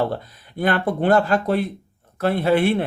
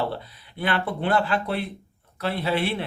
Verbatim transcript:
होगा। यहाँ पर गुणा भाग कोई कहीं है ही नहीं।